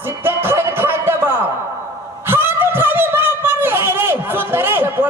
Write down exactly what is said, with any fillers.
जितके खान खान दबाव हाथ उठावी बाप पारे रे सुंदर रे